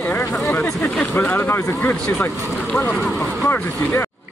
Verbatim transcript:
But, but I don't know, is it good? She's like, well, of, of course if you're there.